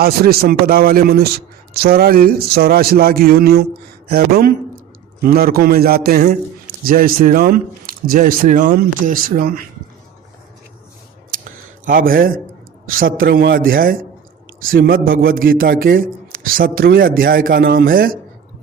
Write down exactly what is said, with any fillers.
आश्रय संपदा वाले मनुष्य चौरासी चौरासी लाख योनियों एवं नरकों में जाते हैं। जय श्री राम, जय श्री राम, जय श्री राम। अब है सत्रहवां अध्याय। श्रीमद् भगवद गीता के सत्रहवें अध्याय का नाम है